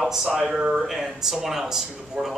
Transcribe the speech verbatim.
outsider and someone else who the board